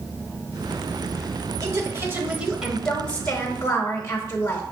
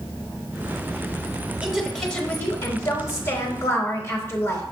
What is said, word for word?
Into the kitchen with you, and don't stand glowering after lamb.